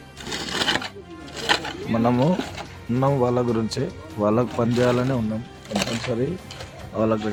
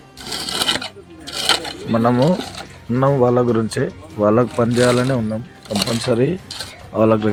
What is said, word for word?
మనము ఉన్నాం వాళ్ళ గురించే, వాళ్ళకు పని చేయాలనే ఉన్నాం. కంపల్సరీ వాళ్ళకు